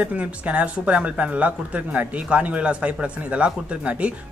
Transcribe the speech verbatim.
fingerprint scanner, super AMOLED panel la kuduthirukkaati, Corning Gorilla Glass five production idella kuduthirukkaati